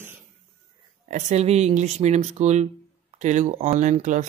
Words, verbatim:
S L V English Medium School Telugu online class